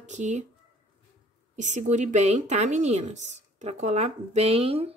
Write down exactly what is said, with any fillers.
aqui e segure bem, tá, meninas? Pra colar bem